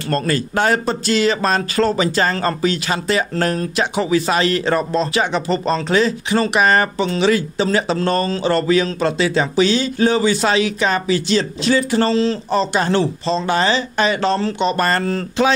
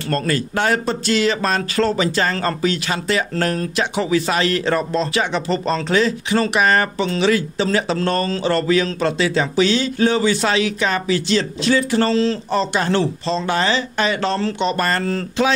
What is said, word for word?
một nỉ đại bất chia bàn chlo bánh trang âm pi chăn tệ nâng chắc khâu vi sai rọ bò chắc gặp hộp ông khế không ca bằng ri tâm nét tâm nông rọ viên prote tiếng pí lơ vi sai ca pi chiết chiết không ở cả nụ phong đá ai đom có bàn